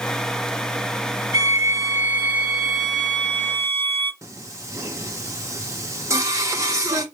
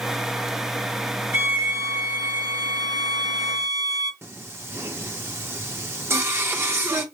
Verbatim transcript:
(no speech)